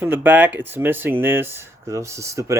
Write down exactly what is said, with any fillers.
From the back, it's missing this because of the stupid